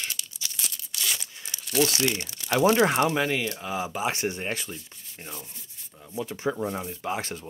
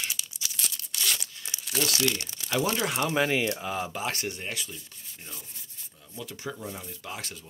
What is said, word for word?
We'll see. I wonder how many uh, boxes they actually, you know, uh, what the print run on these boxes will